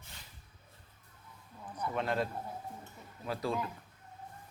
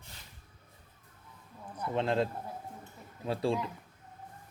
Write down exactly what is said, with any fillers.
Sebenarnya metode